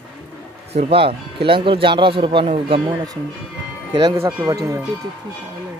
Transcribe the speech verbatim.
सुरपा खिलांग को जान रहा सुरपा ने गम्मू न सुन खिलांग के साथ पटी